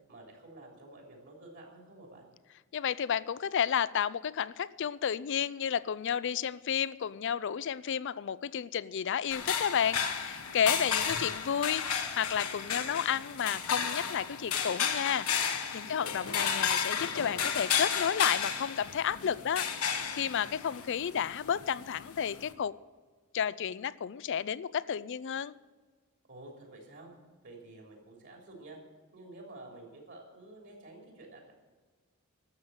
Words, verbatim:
mà lại không làm cho mọi việc nó gượng gạo hay không hả bạn? Như vậy thì bạn cũng có thể là tạo một cái khoảnh khắc chung tự nhiên như là cùng nhau đi xem phim, cùng nhau rủ xem phim hoặc là một cái chương trình gì đó yêu thích đó bạn. Kể về những cái chuyện vui hoặc là cùng nhau nấu ăn mà không nhắc lại cái chuyện cũ nha. Những cái hoạt động này nè sẽ giúp cho bạn có thể kết nối lại mà không cảm thấy áp lực đó. Khi mà cái không khí đã bớt căng thẳng thì cái cuộc trò chuyện nó cũng sẽ đến một cách tự nhiên hơn. Ồ, thật vậy sao? Vậy thì mình cũng sẽ áp dụng nha. Nhưng nếu mà mình với vợ cứ né tránh cái chuyện đã